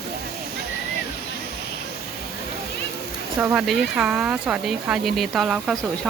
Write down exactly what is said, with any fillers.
สวัสดีค่ะสวัสดีค่ะยินดีต้อนรับเข้าสู่ช่อง